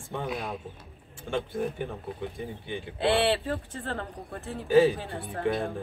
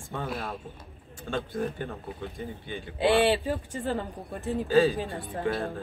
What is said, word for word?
Simame hapo. Nataka kucheza tena mkokoteni pia ilikuwa. Eh, pia kucheza na mkokoteni pia pena sana.